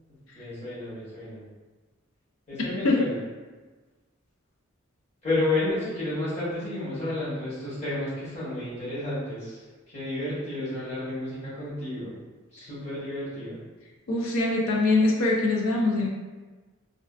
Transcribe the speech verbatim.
Me suena, me suena. Ese me suena. Pero bueno, si quieres más tarde seguimos hablando de estos temas que están muy interesantes. Qué divertido es hablar de música contigo. Súper divertido. Uf, sí, a mí también. Espero que nos veamos en